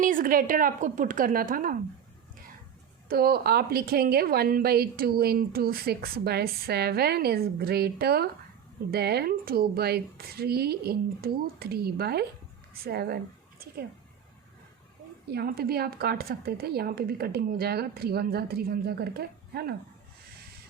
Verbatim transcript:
Is greater आपको put करना था ना, तो आप लिखेंगे one by two into six by seven is greater than two by three into three by seven. ठीक है, यहाँ पे भी आप काट सकते थे, यहाँ पे भी कटिंग हो जाएगा, थ्री वन ज़ा थ्री वन ज़ा करके, है ना।